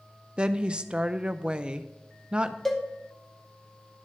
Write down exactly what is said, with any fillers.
Then he started away, not